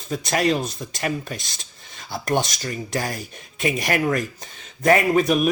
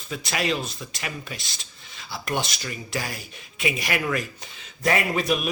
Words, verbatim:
The tales, the tempest, a blustering day, King Henry. Then with the